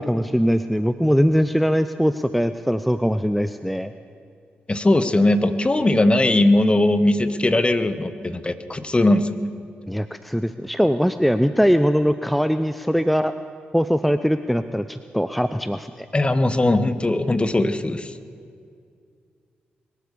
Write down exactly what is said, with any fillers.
かもしれないですね。僕も全然知らないスポーツとかやってたらそうかもしれないですね。いや、そうですよね。やっぱ興味がないものを見せつけられるのってなんかやっぱ苦痛なんですよね。いや、苦痛ですね。しかもましてや見たいものの代わりにそれが放送されてるってなったらちょっと腹立ちますね。いや、もうそう、本当、本当そうです、そうです。